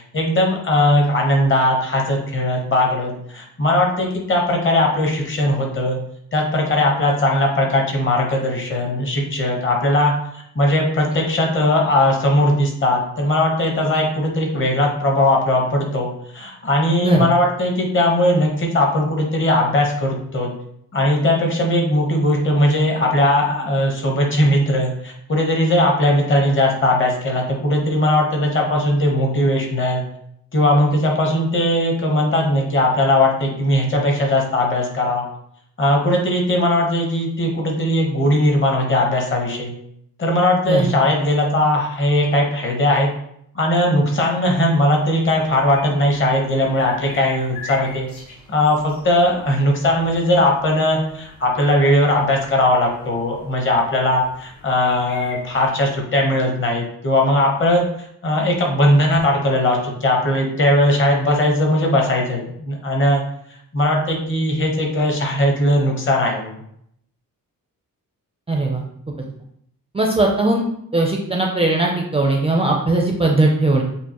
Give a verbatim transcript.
एकदम अ, आनंदात, हसत-खेळत, बागडत मला वाटतंय की त्याप्रकारे आपलं शिक्षण होतं. त्याचप्रकारे आपल्याला चांगल्या प्रकारचे मार्गदर्शन, शिक्षक आपल्याला म्हणजे प्रत्यक्षात अ, आ, समोर दिसतात. तर मला वाटतंय त्याचा एक कुठेतरी एक वेगळाच प्रभाव आपल्यावर पडतो आणि बरं. मला वाटतंय की त्यामुळे नक्कीच आपण कुठेतरी अभ्यास करतो आणि त्यापेक्षा बी एक मोठी गोष्ट म्हणजे आपल्या अ, सोबतचे मित्र कुठेतरी जर आपल्या मित्रांनी जास्त अभ्यास केला, तर कुठेतरी मला वाटतं त्याच्यापासून ते मोटिव्हेशनल किंवा मग त्याच्यापासून ते एक म्हणतात ना, की आपल्याला वाटतंय की मी ह्याच्यापेक्षा जास्त अभ्यास करावा. अ, कुठेतरी ते मला वाटतंय की ते कुठेतरी एक गोडी निर्माण होते अभ्यासाविषयी. तर मला वाटतंय बरं. शाळेत गेल्याचा हे काही फायदे आहेत आणि नुकसान मला तरी काय फार वाटत नाही शाळेत गेल्यामुळे आपले काय नुकसान होते. अ, फक्त नुकसान म्हणजे जर आपण अ, आपल्याला वेळेवर अभ्यास करावा लागतो. म्हणजे आपल्याला अ, फारशा सुट्ट्या मिळत नाहीत किंवा मग आपण अ, एका बंधनात अडकलेलो असतो, की आपल्याला इतक्या वेळ शाळेत बसायचं म्हणजे बसायचंच. अन् मला वाटतं, की हेच एक अ, शाळेतलं नुकसान आहे म्हणून. अरे वाह! खूपच छान. मग स्वतःहून अ, शिकताना प्रेरणा टिकवणे किंवा मग अभ्यासाची पद्धत ठेवणे